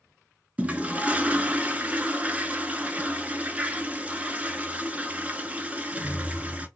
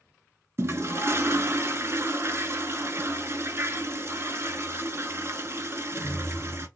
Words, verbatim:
(no speech)